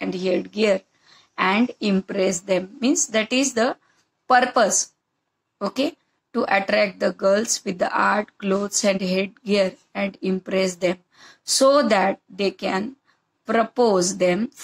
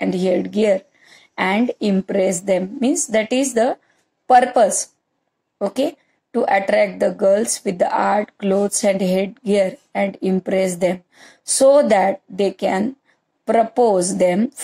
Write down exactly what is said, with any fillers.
and headgear and impress them. Means that is the purpose. Okay. To attract the girls with the art, clothes and headgear and impress them so that they can propose them